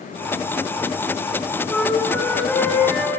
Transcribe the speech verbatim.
(no speech)